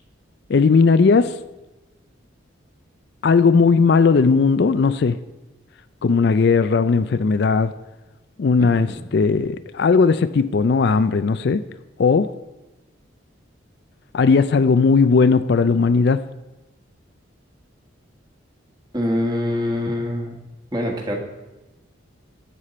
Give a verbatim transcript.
¿Eliminarías algo muy malo del mundo? No sé, como una guerra, una enfermedad, una, este, algo de ese tipo, ¿no? Hambre, no sé. ¿O harías algo muy bueno para la humanidad? Mm, bueno, claro.